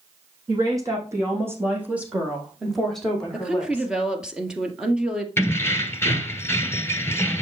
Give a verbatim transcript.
He raised up the almost lifeless girl and forced open her lips. The country develops into an undulating...